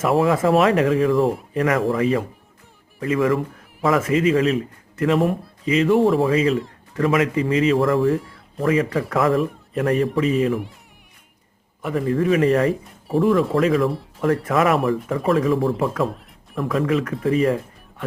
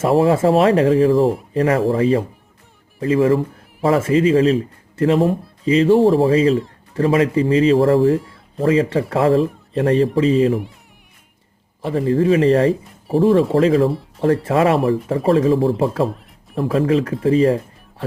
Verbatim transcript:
சாவகாசமாய் நகர்கிறதோ என ஒரு ஐயம். வெளிவரும் பல செய்திகளில் தினமும் ஏதோ ஒரு வகையில் திருமணத்தை மீறிய உறவு, முறையற்ற காதல் என எப்படி ஏனும். அதன் எதிர்வினையாய் கொடூர கொலைகளும் அதை சாராமல் தற்கொலைகளும் ஒரு பக்கம் நம் கண்களுக்கு தெரிய